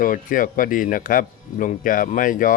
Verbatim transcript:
โซเชียลก็ดีนะครับลุงจะไม่ย้อม